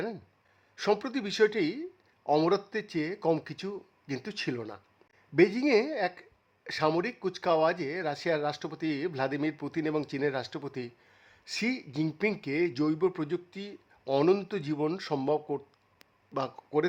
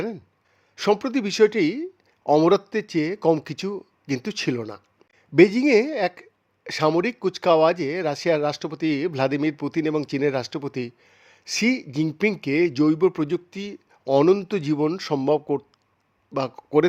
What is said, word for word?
জানেন, সম্প্রতি বিষয়টি অমরত্বের চেয়ে কম কিছু কিন্তু ছিল না। বেজিংয়ে এক সামরিক কুচকাওয়াজে রাশিয়ার রাষ্ট্রপতি ভ্লাদিমির পুতিন এবং চীনের রাষ্ট্রপতি শি জিনপিংকে জৈব প্রযুক্তি অনন্ত জীবন সম্ভব বা করে